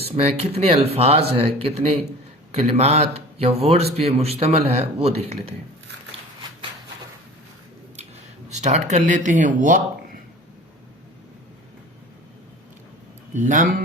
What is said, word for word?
इसमें कितने अल्फाज है, कितने कलिमात या वर्ड्स पे मुश्तमल है, वो देख लेते हैं। स्टार्ट कर लेते हैं। व लम